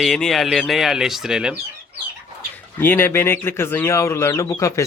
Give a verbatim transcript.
Yeni yerlerine yerleştirelim. Yine benekli kızın yavrularını bu kafese